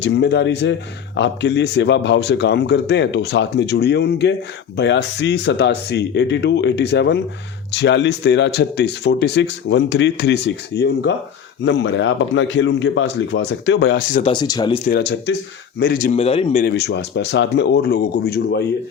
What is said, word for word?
जिम्मेदारी से आपके लिए सेवा भाव से काम करते हैं तो साथ में जुड़िए उनके। बयासी सतासी एटी टू एटी सेवन छियालीस तेरह छत्तीस forty six one three three six ये उनका नंबर है। आप अपना खेल उनके पास लिखवा सकते हो। बयासी सतासी छियालीस तेरह छत्तीस मेरी जिम्मेदारी मेरे विश्वास पर। साथ में और लोगों को भी जुड़वाइए।